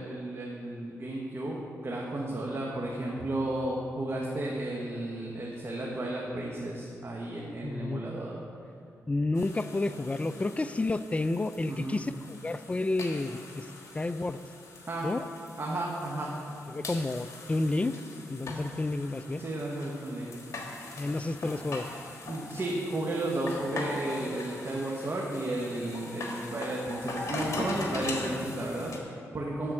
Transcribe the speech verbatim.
el, el GameCube, gran consola. Por ejemplo, ¿jugaste el, el Zelda Twilight Princess ahí en, en el emulador? Nunca pude jugarlo, creo que sí lo tengo. El que quise jugar fue el Skyward Sword. Ajá, ajá. Fue como Toon Link. Entonces el Toon Link más bien. Sí, el Toon Link. Eh, no sé si tú los juegos. Sí, jugué los dos, jugué el Skyward Sword y el, el Twilight Princess. No, no, la verdad. Porque como